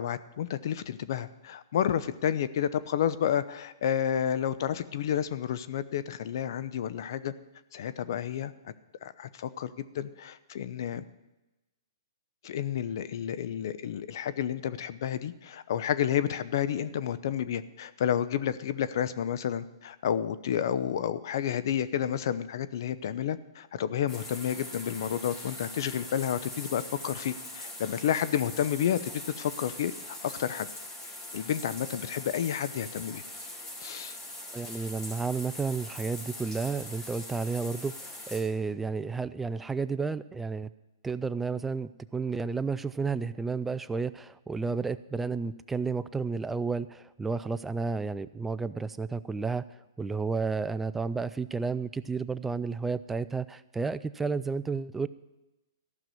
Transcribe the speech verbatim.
وهت وأنت هتلفت انتباهها مرّة في التانية كده، طب خلاص بقى آآ لو تعرفي تجيبي لي رسمة من الرسومات ديّة أخلّيها عندي والّا حاجة، ساعتها بقى هي هت هتفكّر جدًا في إن في إن ال ال ال ال الحاجة اللي أنت بتحبها دي أو الحاجة اللي هي بتحبها دي أنت مهتم بيها، فلو هتجيب لك تجيب لك رسمة مثلًا أو ت أو أو حاجة هدية كده مثلًا من الحاجات اللي هي بتعملها، هتبقى هي مهتمية جدًا بالموضوع دوّة وأنت هتشغِل بالها وهتبتدي بقى تفكّر فيك، لمّا تلاقي حد مهتم بيها هتبتدي تفكّر فيه أكتر حد، البنت عامةً بتحب أي حد يهتم بيها. يعني لمّا هاعمل مثلًا الحاجات دي كلّها اللي أنت قُلت عليها برضه، آآ يعني هل يعني الحاجة دي بقى يعني تقدر إن هي مثلًا تكون يعني لمّا أشوف منها الاهتمام بقى شوية، واللي هو بدأت بدأنا نتكلّم أكتر من الأول، اللي هو خلاص أنا يعني معجب برسمتها كلّها، واللي هو أنا طبعًا بقى في كلام كتير برضه عن الهواية بتاعتها، فهي أكيد فعلًا زي ما أنت بتقول